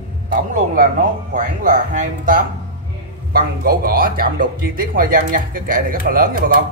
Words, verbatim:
Tổng luôn là nó khoảng là hai mươi tám, bằng gỗ gõ chạm đục chi tiết hoa văn nha. Cái kệ này rất là lớn nha bà con.